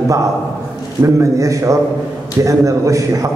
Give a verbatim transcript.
البعض ممن يشعر بأن الغش حق